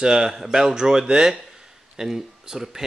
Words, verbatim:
uh, a battle droid there, and sort of